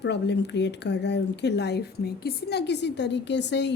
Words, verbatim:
problem create कर रहा है उनके लाइफ में, किसी ना किसी तरीके से